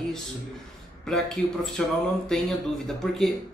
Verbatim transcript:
isso, para que o profissional não tenha dúvida, porque